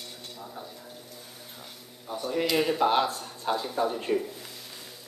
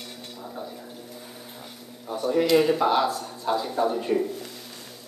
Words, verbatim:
把它倒进来。好，首先先是把它茶先倒进去。